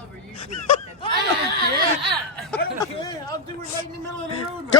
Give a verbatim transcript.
You do it. I don't care. I don't care. I'll do it right in the middle of the road.